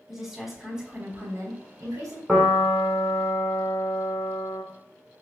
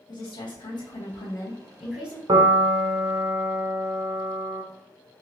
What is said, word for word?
whose distress consequent upon them increaseth.